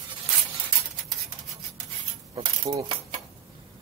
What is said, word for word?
పప్పు